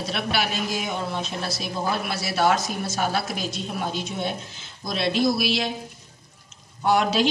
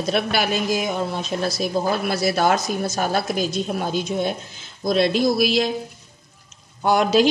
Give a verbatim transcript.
अदरक डालेंगे और माशाल्लाह से बहुत मज़ेदार सी मसाला कलेजी हमारी जो है वो रेडी हो गई है। और दही